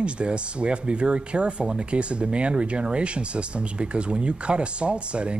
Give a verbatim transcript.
this, we have to be very careful in the case of demand regeneration systems, because when you cut a salt setting,